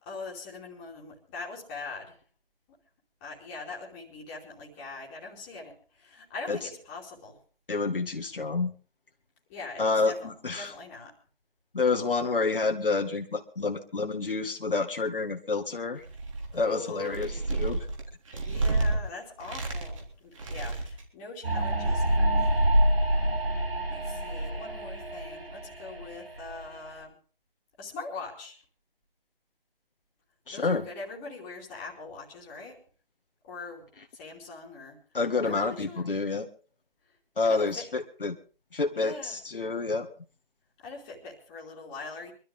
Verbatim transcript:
Oh, the cinnamon one, that was bad. Uh, yeah, that would make me definitely gag. I don't see it. I don't it's, think it's possible. It would be too strong. Yeah, it's uh, definitely, definitely not. There was one where he had to uh, drink lemon, lemon juice without triggering a filter. That was hilarious too. Yeah, that's awful. Yeah, no challenges for me. Let's see, one more thing. Let's go with uh, a smartwatch. Those sure. are good. Everybody wears the Apple Watches, right? Or Samsung, or a good amount of people do. Yeah. Uh, there's Fit, the Fitbits yeah. too. Yeah. I had a Fitbit for a little while. Are you